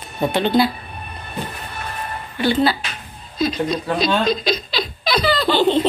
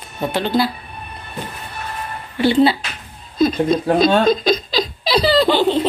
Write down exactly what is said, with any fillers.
Natulog na. Tulog na. Tulog lang ha.